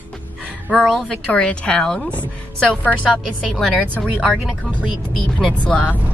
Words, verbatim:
rural Victoria towns. So first stop is Saint Leonard, so we are going to complete the peninsula